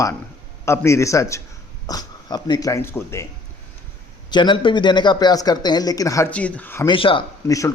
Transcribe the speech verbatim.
अपनी रिसर्च अपने क्लाइंट्स को दें। चैनल पे भी देने का प्रयास करते हैं, लेकिन हर चीज़ हमेशा निःशुल्क